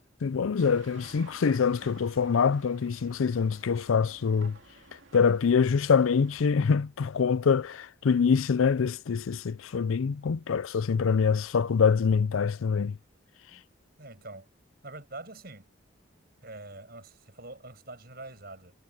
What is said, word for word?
Cinco anos, é, tem uns cinco, seis anos que eu estou formado, então tem cinco, seis anos que eu faço terapia justamente por conta do início, né, desse T C C, que foi bem complexo, assim, para minhas faculdades mentais também. É, então, na verdade, assim, é, ans- você falou ansiedade generalizada.